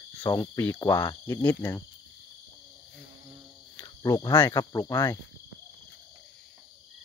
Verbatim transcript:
สองปีกว่านิดนิดหนึ่งปลูกให้ครับปลูกให้